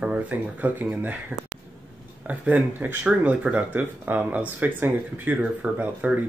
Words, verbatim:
from everything we're cooking in there. I've been extremely productive. Um, I was fixing a computer for about thirty